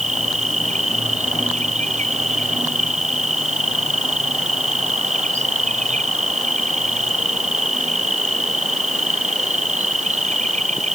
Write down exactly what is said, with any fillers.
(no speech)